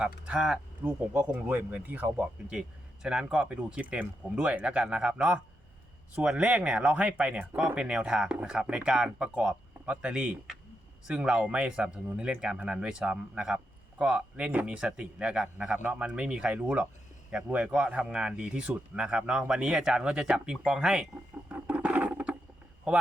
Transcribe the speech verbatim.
ครับถ้าลูกผมก็คงรวยเหมือนที่เขาบอกจริงๆฉะนั้นก็ไปดูคลิปเต็มผมด้วยแล้วกันนะครับเนาะส่วนเลขเนี่ยเราให้ไปเนี่ยก็เป็นแนวทางนะครับในการประกอบลอตเตอรี่ซึ่งเราไม่สนับสนุนให้เล่นการพนันด้วยซ้ำนะครับก็เล่นอย่างมีสติแล้วกันนะครับเนาะมันไม่มีใครรู้หรอกอยากรวยก็ทำงานดีที่สุดนะครับเนาะวันนี้อาจารย์ก็จะจับปิงปองให้